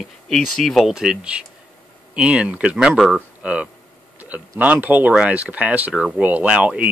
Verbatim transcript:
A C voltage in, because remember, uh, a non-polarized capacitor will allow A